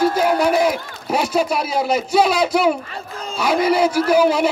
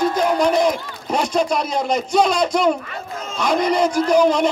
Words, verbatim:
जित्यौं भने भ्रष्टाचारीहरूलाई जेल हाल्छौं, हामीले जित्यौं भने